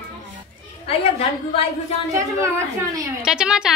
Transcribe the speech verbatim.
आइए धन गुबाई भुजाने चचमा चाने चचमा